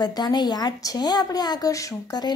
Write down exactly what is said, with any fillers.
બધાને યાદ છે આપણે આગળ શું કરેલું?